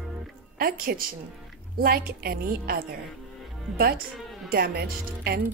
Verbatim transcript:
A kitchen like any other, but damaged and